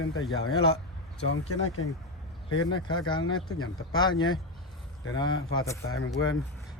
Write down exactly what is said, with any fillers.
nên tại dạo nhá lợ chọn cái này keng lên nó khá càng nó tức nhận tập ba nhé để nó pha tập tại mình quên